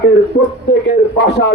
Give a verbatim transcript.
প্রত্যেকের পাশা